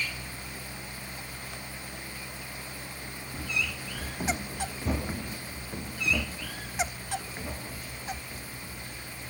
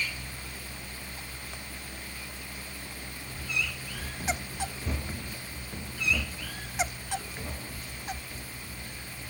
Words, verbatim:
(no speech)